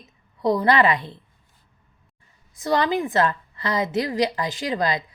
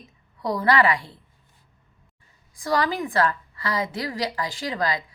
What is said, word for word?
होणार आहे. स्वामींचा हा दिव्य आशीर्वाद